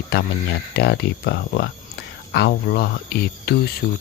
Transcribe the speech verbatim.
kita menyadari bahwa Allah itu sudah